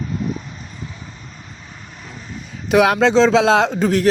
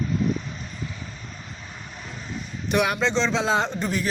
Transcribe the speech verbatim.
তো আমরা গরবালা ডুবি